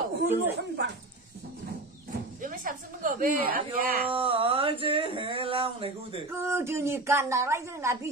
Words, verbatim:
Hulung bang. Dia macam siapa kau be? Ayo, aje helang nak kuda. Kuda ni kan nak lagi nak